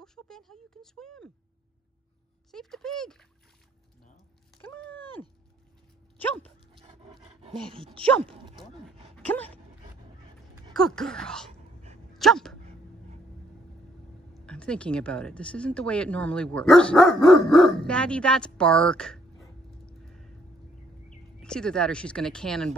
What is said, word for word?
I'll show Ben how you can swim. Save the pig. No. Come on. Jump. Maddie, jump. Come on. Good girl. Jump. I'm thinking about it. This isn't the way it normally works. Maddie, that's bark. It's either that or she's going to cannonball.